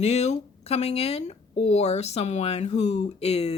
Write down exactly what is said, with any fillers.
new coming in or someone who is